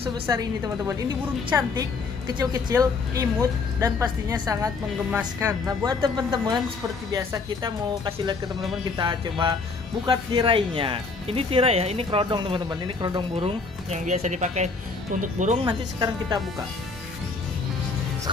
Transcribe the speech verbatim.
Sebesar ini teman-teman. Ini burung cantik, kecil-kecil, imut, dan pastinya sangat menggemaskan. Nah buat teman-teman, seperti biasa kita mau kasih lihat ke teman-teman, kita coba buka tirainya. Ini tirai ya, ini kerodong teman-teman. Ini kerodong burung yang biasa dipakai untuk burung. Nanti sekarang kita buka.